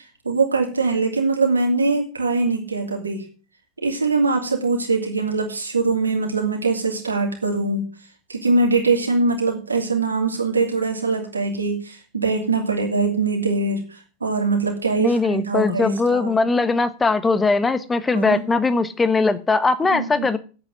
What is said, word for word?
वो करते हैं, लेकिन मतलब मैंने ट्राई नहीं किया कभी। इसलिए मैं आपसे पूछ रही थी कि मतलब शुरू में मतलब मैं कैसे स्टार्ट करूँ? क्योंकि मेडिटेशन मतलब ऐसा नाम सुनते ही थोड़ा ऐसा लगता है कि बैठना पड़ेगा इतनी देर और मतलब क्या ही नहीं, नहीं, फ़ायदा पर होगा जब इसका? मन लगना स्टार्ट हो जाए ना इसमें, फिर हुँ, बैठना भी मुश्किल नहीं लगता। आप ना ऐसा हुँ, करना